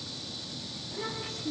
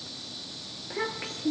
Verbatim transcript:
Taxi.